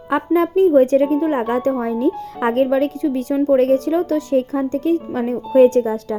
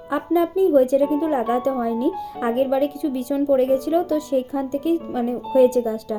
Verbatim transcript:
আপনা আপনি হয়েছে, এটা কিন্তু লাগাতে হয়নি। আগের বারে কিছু বিচন পড়ে গেছিলো, তো সেইখান থেকেই মানে হয়েছে গাছটা।